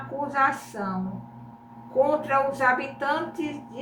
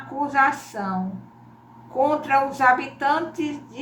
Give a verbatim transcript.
acusação contra os habitantes de